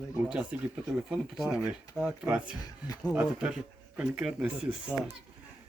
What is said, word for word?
У час тільки по телефону починали так, працю, так, а тепер так, конкретно всі.